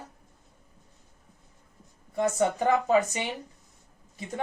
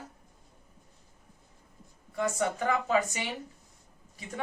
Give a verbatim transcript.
का सत्रह परसेंट कितना